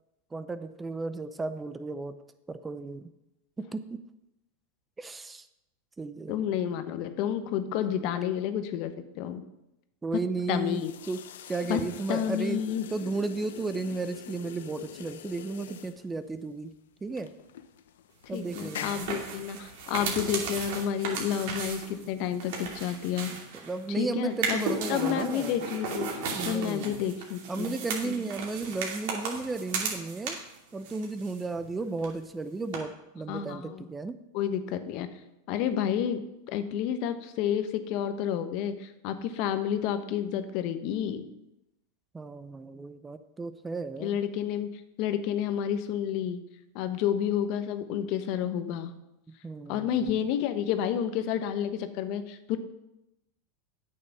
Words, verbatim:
Contradictory words एक साथ बोल रही है बहुत, पर कोई नहीं। तुम नहीं मानोगे, तुम खुद को जिताने के लिए कुछ भी कर सकते हो। कोई नहीं, तू क्या कह रही है? तुम अरेंज तो ढूंढ दियो, तू अरेंज मैरिज के लिए मेरे लिए बहुत अच्छी लगती है, देख लूंगा कितनी अच्छी ले आती है तू भी, ठीक है? सब देख लेंगे। आप देख लेना, आप भी देख लेना तुम्हारी लव लाइफ कितने टाइम तक टिक जाती है। अब नहीं, अब मैं तेरा भरोसा, अब मैं भी देखूंगी, अब मैं भी देखूंगी। अब मुझे करनी नहीं है, मुझे लव नहीं करना, मुझे अरेंज ही करनी है। और तू मुझे ढूंढ आ दी हो बहुत अच्छी लड़की जो बहुत लंबे टाइम तक टिकी है ना। कोई दिक्कत नहीं है। अरे भाई एटलीस्ट आप सेफ सिक्योर तो रहोगे, आपकी फैमिली तो आपकी इज्जत करेगी। हाँ हाँ, वही बात तो है। लड़के ने लड़के ने हमारी सुन ली, अब जो भी होगा सब उनके सर होगा। और मैं ये नहीं कह रही कि भाई उनके सर डालने के चक्कर में तू